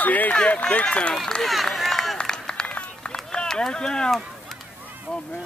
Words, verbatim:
She ate that big time. Third down. Oh, man.